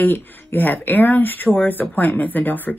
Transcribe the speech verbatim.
You have errands, chores, appointments, and don't forget